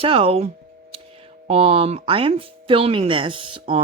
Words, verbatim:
So, um, I am filming this on